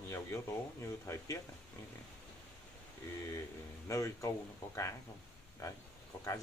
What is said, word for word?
nhiều yếu tố như thời tiết này, thì nơi câu nó có cá không, đấy, có cá gì